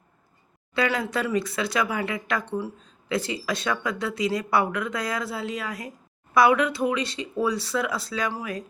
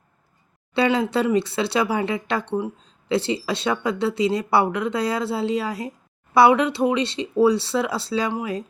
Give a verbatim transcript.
त्यानंतर मिक्सरच्या भांड्यात टाकून त्याची अशा पद्धतीने पावडर तयार झाली आहे. पावडर थोडीशी ओलसर असल्यामुळे